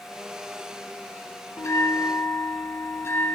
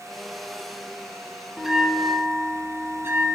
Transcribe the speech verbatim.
(no speech)